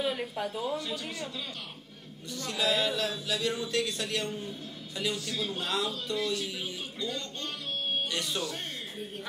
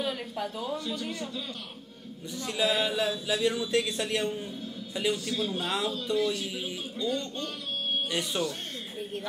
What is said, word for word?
¿Le empató en Bolivia? No sé si la, la, la vieron ustedes que salía un, salía un tipo en un auto y... Uh, uh, eso.